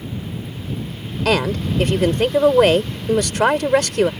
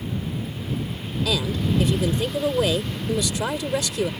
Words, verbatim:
And, if you can think of a way, you must try to rescue it.